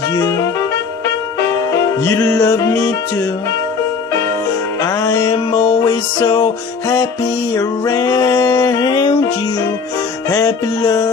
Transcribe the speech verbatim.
you. You love me too. I am always so happy around you. Happy love.